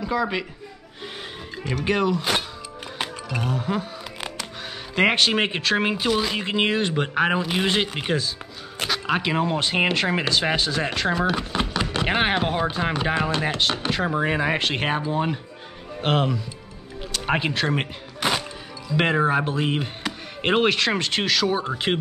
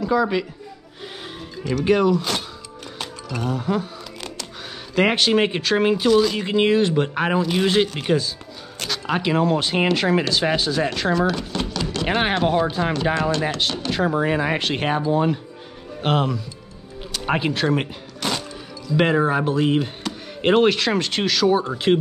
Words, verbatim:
carpet. Here we go. Uh-huh. They actually make a trimming tool that you can use, but I don't use it because I can almost hand trim it as fast as that trimmer. And I have a hard time dialing that trimmer in. I actually have one. Um, I can trim it better, I believe. It always trims too short or too